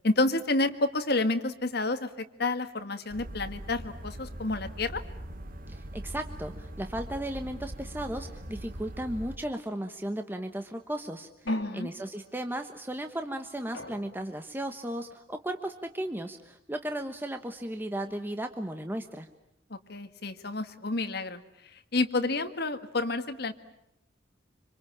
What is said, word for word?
Entonces, ¿tener pocos elementos pesados afecta a la formación de planetas rocosos como la Tierra? Exacto, la falta de elementos pesados dificulta mucho la formación de planetas rocosos. En Ujú. esos sistemas suelen formarse más planetas gaseosos o cuerpos pequeños, lo que reduce la posibilidad de vida como la nuestra. Ok, sí, somos un milagro. ¿Y podrían pro- formarse planetas